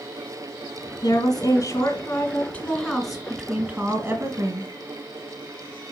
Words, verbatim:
There was a short drive up to the house between tall evergreens.